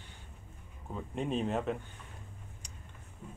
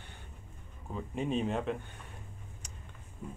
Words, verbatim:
nini imehappen?